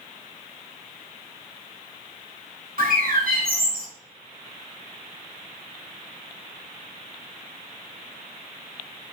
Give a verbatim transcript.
(no speech)